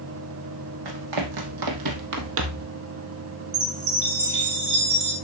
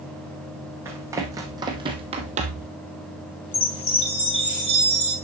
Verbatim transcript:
(no speech)